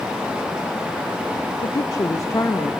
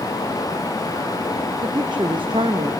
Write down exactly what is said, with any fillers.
The picture was finally